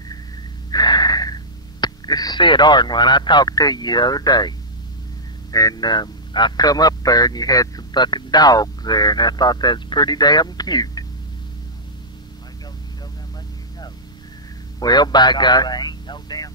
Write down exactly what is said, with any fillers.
This is Sid Ardenwine. I talked to you the other day, and um, I come up there and you had some fucking dogs there, and I thought that was pretty damn cute. I don't show how much you know. Well, by God.